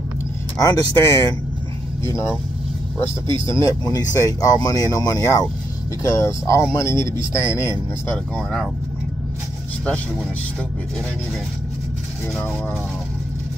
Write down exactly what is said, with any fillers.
I understand, you know, rest in peace to Nip when he say all money and no money out, because all money need to be staying in instead of going out, especially when it's stupid. It ain't even, you know, um,